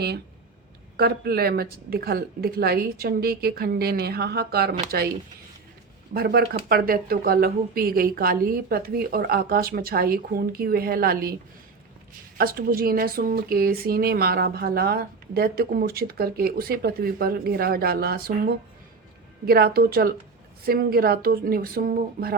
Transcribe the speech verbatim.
करप्रलय much दिखल दिखलाई, चंडी के खंडे ने हाहाकार मचाई। भर भर खप्पर दैत्यों का लहू पी गई काली, पृथ्वी और आकाश में छाई खून की वह लाली। अष्टभुजी ने सुम्भ के सीने मारा भाला, दैत्य को मूर्छित करके उसे पृथ्वी पर गिरा डाला। सुम्भ गिरा तो चल सिम गिरा तो सुम्भ भरा